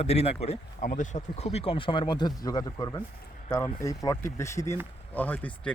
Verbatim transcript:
দেরি না করে আমাদের সাথে খুবই কম সময়ের মধ্যে যোগাযোগ করবেন, কারণ এই প্লটটি বেশি দিন হয়তো স্টে